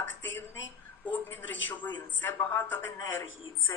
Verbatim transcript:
активний обмін речовин, це багато енергії, це